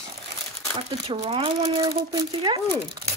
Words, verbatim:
Got the Toronto one we were hoping to get. Ooh.